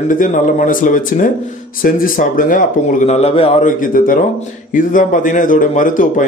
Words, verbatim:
ரெண்டுத்தையும் நல்ல மனசுல வச்சுன்னு செஞ்சு சாப்பிடுங்க. அப்போ உங்களுக்கு நல்லாவே ஆரோக்கியத்தை தரும். இதுதான் பாத்தீங்கன்னா இதோட மருத்துவ பயன்.